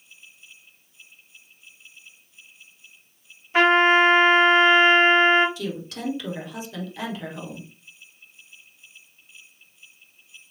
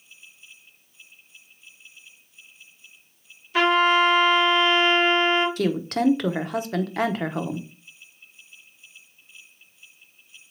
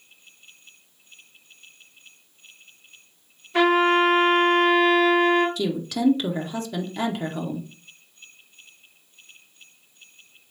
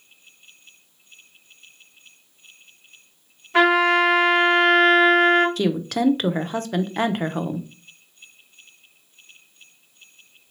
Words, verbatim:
She would tend to her husband and her home.